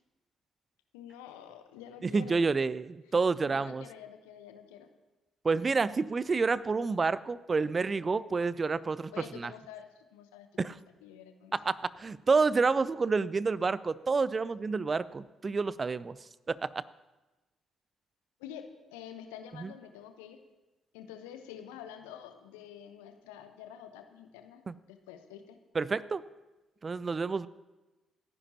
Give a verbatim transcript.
No, ya no Yo quiero. lloré, todos Ya lloramos. quiero, ya no quiero, ya no quiero. Pues mira, si pudiste llorar por un barco, por el Merry Go, puedes llorar por otros Güey, ¿tú cómo personajes. sabes? ¿Tú cómo sabes? ¿Tú cómo sabes que yo lloré en uno? Todos lloramos con el, viendo el barco, todos lloramos viendo el barco. Tú y yo lo sabemos. Oye, eh, me están Ujú. llamando, me tengo que ir. Entonces seguimos hablando de nuestras guerras otakus internas después, ¿oíste? Perfecto. Entonces nos vemos